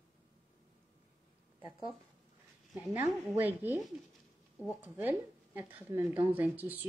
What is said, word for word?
داكوغ. معنا واقي وقبل تخدمي دون ان تيسو